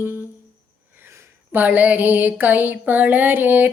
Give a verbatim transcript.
വളരെ കൈപ്പളരെ